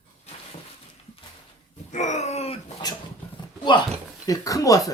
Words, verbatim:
우와, 큰 거 왔어요.